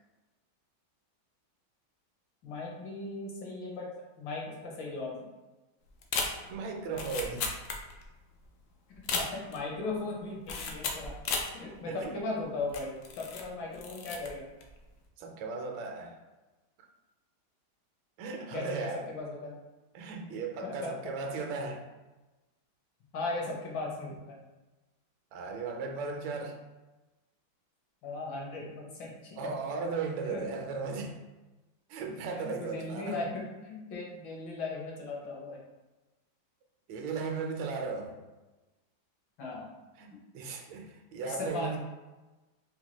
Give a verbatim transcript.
Mic भी सही है बट माइक इसका सही जवाब है। माइक्रोफोन। माइक्रोफोन भी नहीं है। मैं सबके पास होता हूँ भाई, सबके पास माइक्रोफोन क्या करेगा? सबके पास होता है। कैसे सबके पास होता है? ये पक्का सबके पास ही होता है। हाँ ये सबके पास ही होता है। Are you hundred percent sure? हाँ हंड्रेड परसेंट श्योर। और दो इंटरव्यू है फिर मुझे। मैं तो डेली लाइफ डेली लाइफ में चलाता हूँ भाई। डेली लाइफ में भी चला रहे हो? हाँ। यार